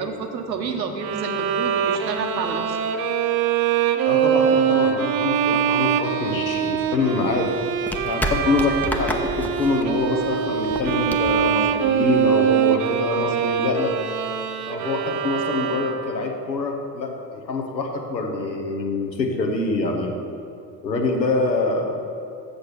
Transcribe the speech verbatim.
بقاله فترة طويلة وبيبذل مجهود وبيشتغل على نفسه. آه طبعًا، آه طبعًا، ده عمل خط مش مستمر معاه، يعني بغض النظر عن حتة كونه إن هو مثلًا إحنا بنتكلم كمصريين أو هو كده مصري، لأ، لأ، هو حتى مثلًا مجرد كلاعب كورة، لأ، محمد صلاح أكبر من من الفكرة دي، يعني الراجل ده